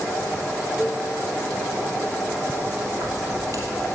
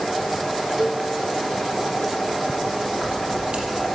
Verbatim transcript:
(no speech)